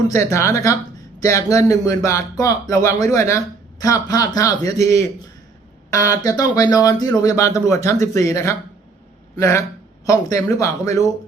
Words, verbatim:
คุณเศรษฐานะครับแจกเงิน หนึ่งหมื่น บาทก็ระวังไว้ด้วยนะถ้าพลาดท่าเสียทีอาจจะต้องไปนอนที่โรงพยาบาลตำรวจชั้นสิบสี่นะครับนะฮะห้องเต็มหรือเปล่าก็ไม่รู้